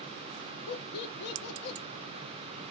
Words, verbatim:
(no speech)